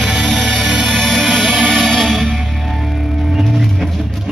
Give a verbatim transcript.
(no speech)